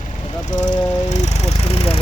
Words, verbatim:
এটা তো এই পশ্চিম